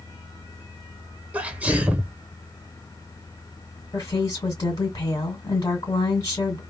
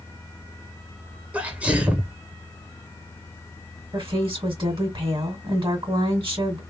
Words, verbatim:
Her face was deadly pale, and dark lines showed